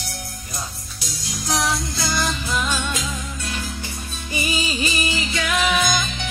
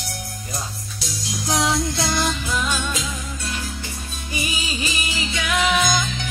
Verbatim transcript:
Kantahan, ihiga